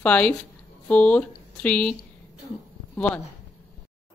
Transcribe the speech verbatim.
five, four, three, one.